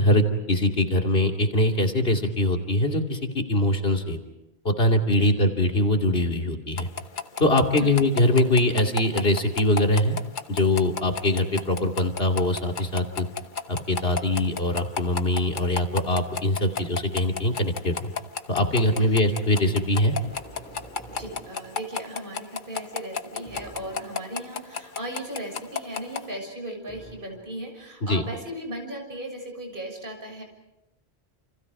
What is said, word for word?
हर किसी के घर में एक न एक ऐसी रेसिपी होती है जो किसी की इमोशन से होता है ना पीढ़ी दर पीढ़ी वो जुड़ी हुई होती है। तो आपके कहीं भी घर में कोई ऐसी रेसिपी वगैरह है जो आपके घर पे प्रॉपर बनता हो, साथ ही साथ आपके दादी और आपकी मम्मी और या तो आप इन सब चीज़ों से कहीं न कहीं कनेक्टेड हो? तो आपके घर में भी ऐसी कोई रेसिपी है? जी अ, देखिए हमारे घर पे ऐसी रेसिपी है और हमारे यहाँ अ, ये जो रेसिपी है ना ये फेस्टिवल पर ही बनती है। अ, जी। वैसे भी बन जाती है जैसे कोई गेस्ट आता है